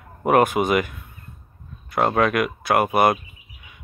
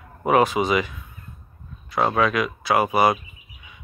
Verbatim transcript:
What else was there? Trail bracket, trail plug,